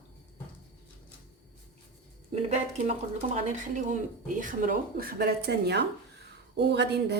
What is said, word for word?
من بعد كما قلت لكم غادي نخليهم يخمروا الخمره الثانيه وغادي ندهن